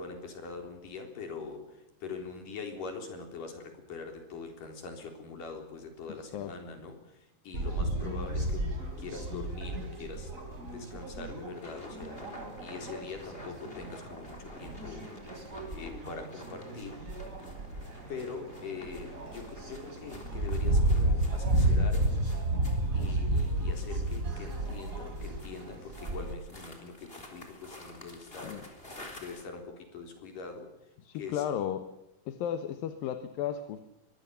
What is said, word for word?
van a empezar a dar un día, pero, pero en un día igual, o sea, no te vas a recuperar de todo el cansancio acumulado pues de toda la Total. semana, ¿no? Y lo más probable es que quieras dormir, quieras descansar, de verdad, o sea, y ese día tampoco tengas como mucho tiempo eh, para compartir. Pero eh, yo creo que, que deberías como sincerar y, y hacer que, que entiendan, que entiendan, porque igual me imagino que tu hijo pues también debe estar, debe estar un poquito descuidado. Sí, que es, claro. Estas, estas pláticas